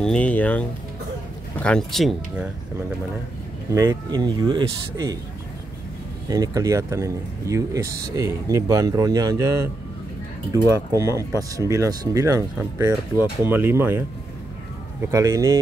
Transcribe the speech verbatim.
Ini yang kancing ya teman-teman ya, made in U S A. Ini kelihatan ini U S A. Ini bandrolnya aja dua koma empat sembilan sembilan hampir dua koma lima ya. Kali ini